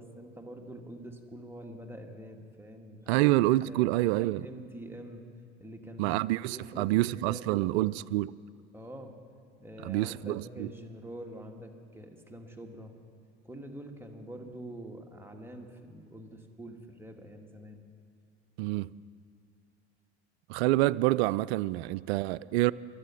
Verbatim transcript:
بس انت برضو الاولد سكول هو اللي بدأ الراب، فاهم؟ ايوه الاولد سكول، ايوه ايوه. ام تي ام اللي كان مع ابي بيغني يوسف، ابي يوسف اصلا اولد سكول. اه. آه، ابي يوسف اولد عندك سكول. الجنرال وعندك اسلام شبرا، كل دول كانوا برضو اعلام في الاولد سكول في الراب ايام زمان. امم خلي بالك برضو عامة، انت ايه